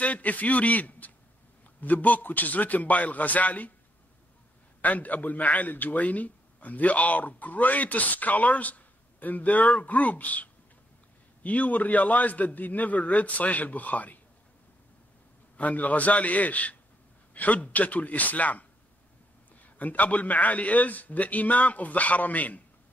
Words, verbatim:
said, if you read the book which is written by Al-Ghazali and Abu al-Ma'ali al-Juwayni, and they are great scholars in their groups, you will realize that they never read Sahih al-Bukhari. And Al-Ghazali is Hujjatul Islam, and Abu al-Ma'ali is the Imam of the Haramain.